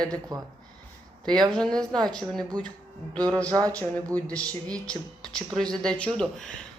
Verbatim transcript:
адекват. То я вже не знаю, чи вони будуть дорожати, чи вони будуть дешеві, чи, чи пройде чудо.